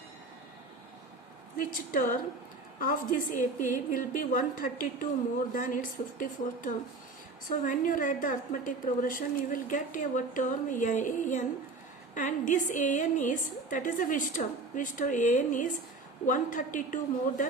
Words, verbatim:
Which term of this A P will be one hundred thirty-two more than its fifty-fourth term? So when you write the arithmetic progression, you will get a term A N, and this A N is, that is a which term? Which term? A N is one hundred thirty-two more than